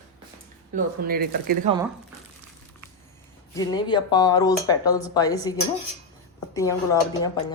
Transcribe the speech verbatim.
ਲੋ ਤੁਹਾਨੂੰ ਨੇੜੇ ਕਰਕੇ ਦਿਖਾਵਾਂ। ਜਿੰਨੇ ਵੀ ਆਪਾਂ ਰੋਜ਼ ਪੈਟਲਸ ਪਾਏ ਸੀਗੇ ਨਾ, ਪੱਤੀਆਂ ਗੁਲਾਬ ਦੀਆਂ ਪਾਈਆਂ